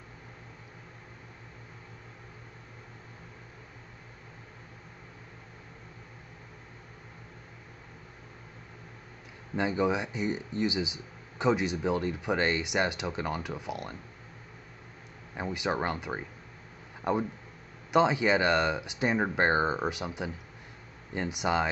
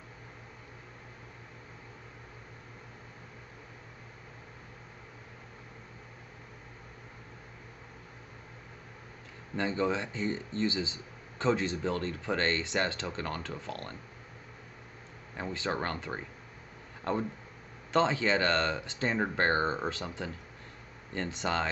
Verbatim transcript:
Now go. He uses Koji's ability to put a status token onto a fallen, and we start round three. I would thought he had a standard bearer or something inside.